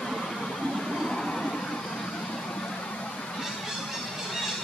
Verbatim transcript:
(no speech)